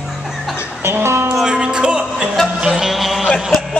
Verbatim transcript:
Oh, you record me.